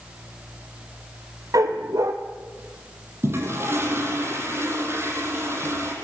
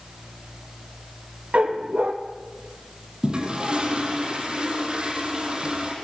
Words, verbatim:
(no speech)